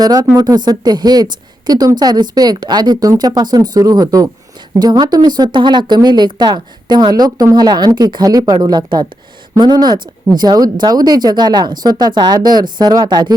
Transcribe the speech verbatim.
सर्वात मोठं सत्य हेच की तुमचा रिस्पेक्ट आधी तुमच्यापासून सुरू होतो. जेव्हा तुम्ही स्वतःला कमी लेखता तेव्हा लोक तुम्हाला आणखी खाली पाडू लागतात. म्हणूनच जाऊ जाऊ दे जगाला स्वतःचा आदर सर्वात आधी